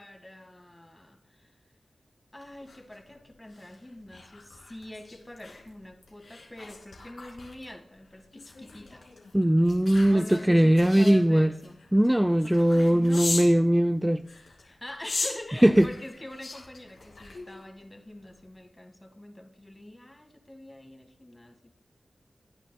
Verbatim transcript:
Para... Ay, que para qué, que para entrar al gimnasio sí hay que pagar como una cuota, pero creo que no es muy alta, me parece que es chiquitita. Mm, me tocaría ir a averiguar. No, yo no me dio miedo entrar. Ah, porque es que una compañera que sí estaba yendo al gimnasio me alcanzó a comentar, porque yo le dije, ay, yo te vi ahí en el gimnasio.